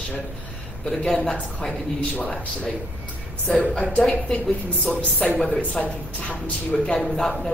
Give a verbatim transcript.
But again, that's quite unusual actually. So I don't think we can sort of say whether it's likely to happen to you again without knowing